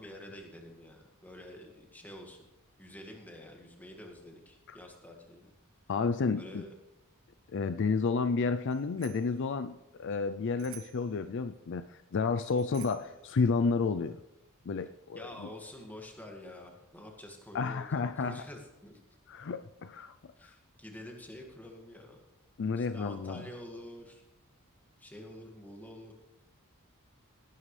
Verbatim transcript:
Bir yere de gidelim ya. Böyle şey olsun. Yüzelim de ya. Yüzmeyi de özledik. Yaz tatilinde. Abi sen Böyle e, deniz olan bir yer falan dedin de deniz olan e, bir yerlerde şey oluyor biliyor musun? Böyle zararsız olsa da su yılanları oluyor. Böyle ya olsun boş ver ya. Ne yapacağız Konya'ya? Kalkacağız. Gidelim şeye kuralım ya. nereye İşte falan? Antalya olur. Şey olur. Muğla olur.